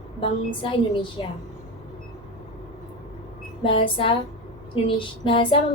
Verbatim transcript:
bangsa Indonesia. Bahasa Indonesia bahasa